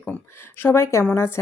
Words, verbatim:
সবাই কেমন আছেন?